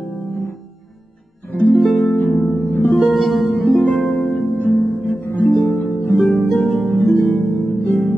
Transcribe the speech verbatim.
(no speech)